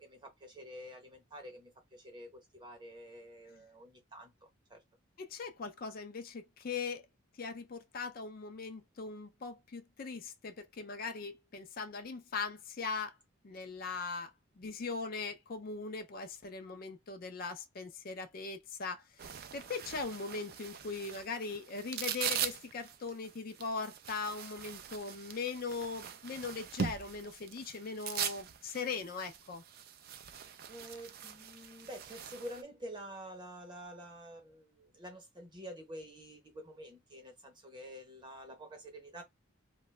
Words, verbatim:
che mi fa piacere alimentare, che mi fa piacere coltivare ogni tanto, certo. E c'è qualcosa invece che ti ha riportato a un momento un po' più triste? Perché magari pensando all'infanzia, nella visione comune può essere il momento della spensieratezza. Per te c'è un momento in cui magari rivedere questi cartoni ti riporta a un momento meno, meno leggero, meno felice, meno sereno, ecco? Ehm, beh, c'è sicuramente la, la- la- la- la nostalgia di quei, di quei momenti, nel senso che la, la poca serenità